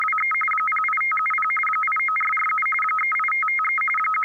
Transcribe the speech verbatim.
(no speech)